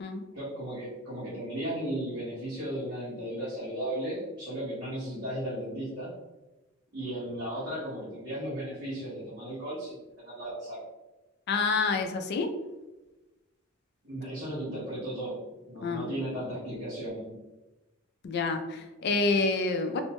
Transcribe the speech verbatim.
Mm. Co- Como que, como que tendrías el beneficio de una dentadura saludable, solo que no necesitas ir al dentista. Y en la otra, como que tendrías los beneficios de tomar alcohol sin tener la resaca. Ah, ¿es así? Eso es lo que interpreto yo. No, no Ah, tiene tanta explicación. ya. Eh, bueno.